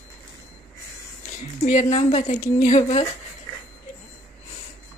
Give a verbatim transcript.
Biar nambah dagingnya, Pak.